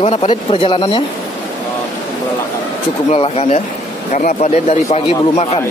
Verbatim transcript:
Gimana Pak Ded perjalanannya? Oh, cukup melelahkan. Cukup melelahkan ya. Karena Pak Ded dari pagi belum makan.